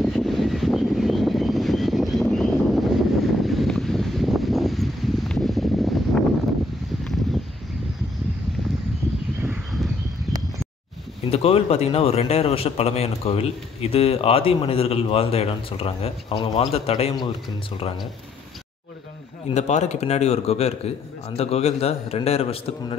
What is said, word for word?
இந்த கோவில் பார்த்திங்கன்னா ஒரு ரெண்டாயிரம் வருஷம் பழமையான கோவில். இது ஆதி மனிதர்கள் வாழ்ந்த இடம்னு சொல்கிறாங்க. அவங்க வாழ்ந்த தடயமும் இருக்குதுன்னு சொல்கிறாங்க. இந்த பாறைக்கு பின்னாடி ஒரு குகை இருக்குது. அந்த குகையில் தான் ரெண்டாயிரம் வருஷத்துக்கு முன்னாடி